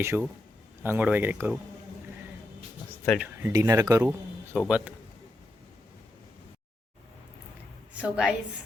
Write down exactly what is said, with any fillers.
येशू आंघोळ वगैरे करू, मस्त डिनर करू सोबत. So guys